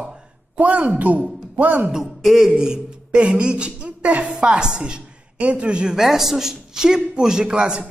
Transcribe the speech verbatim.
Quando, quando ele permite interfaces entre os diversos tipos de classificação,